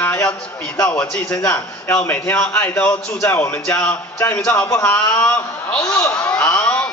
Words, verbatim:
啊，要比到我自己身上，要每天要爱都住在我们家，家里面做好不好？好。好。